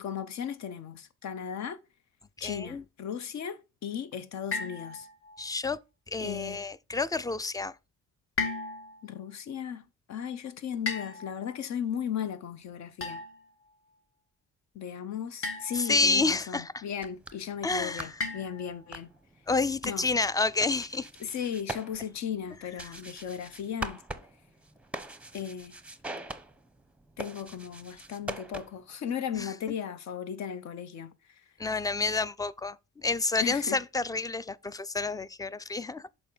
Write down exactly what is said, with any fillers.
Como opciones tenemos Canadá, China, Ok. Rusia y Estados Unidos. Yo Eh, eh, creo que Rusia. Rusia. Ay, yo estoy en dudas. La verdad que soy muy mala con geografía. Veamos. Sí, tenías Sí. razón. Bien, y yo me equivoqué. Bien, bien, bien. O dijiste No, China, ok. sí, yo puse China, pero de geografía eh, tengo como bastante poco. No era mi materia favorita en el colegio. No, la mía tampoco. Eh, solían ser terribles las profesoras de geografía.